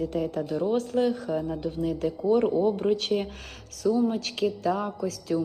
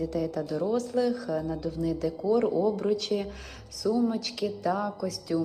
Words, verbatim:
дітей та дорослих, надувний декор, обручі, сумочки та костюми.